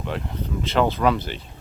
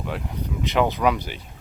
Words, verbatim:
from Charles Rumsey.